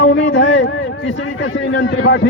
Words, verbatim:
उम्मीद है किसी किसी मंत्री पार्टी